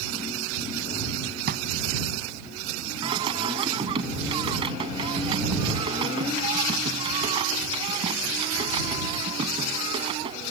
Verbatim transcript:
(no speech)